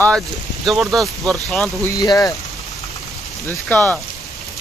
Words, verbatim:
आज ज़बरदस्त बरसात हुई है जिसका